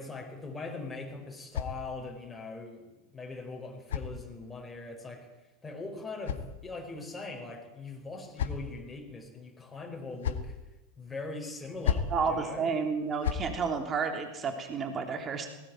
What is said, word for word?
It's like the way the makeup is styled, and you know, maybe they've all gotten fillers in one area. It's like they all kind of, like you were saying, like you've lost your uniqueness, and you kind of all look very similar. All the know? same. You know, can't tell them apart except you know by their hairstyle.